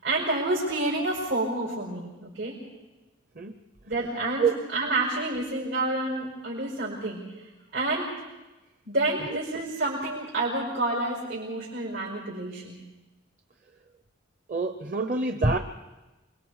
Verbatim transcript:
and that was creating a FOMO for me. Okay, Hmm? that I'm I'm actually missing out on onto something, and then this is something I would call as emotional manipulation. Uh, not only that,